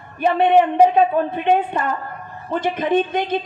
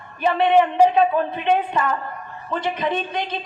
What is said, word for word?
या मेरे अंदर का कॉन्फिडेंस था मुझे खरीदने की